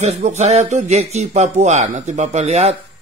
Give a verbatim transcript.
Facebook saya tuh Jeki Papua. Nanti Bapak lihat